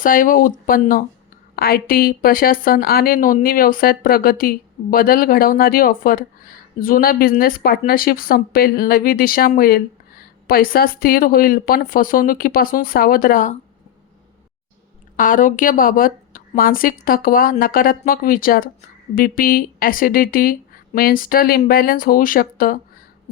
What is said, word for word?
सैव उत्पन्न, I T, प्रशासन आणि नोंदणी व्यवसायात प्रगती, बदल घडवणारी ऑफर, जुनं बिझनेस पार्टनरशिप संपेल, नवी दिशा मिळेल, पैसा स्थिर होईल, पण फसवणुकीपासून सावध राहा. आरोग्याबाबत मानसिक थकवा, नकारात्मक विचार, बी पी, ॲसिडिटी, मेन्स्ट्रल इम्बॅलन्स होऊ शकतं.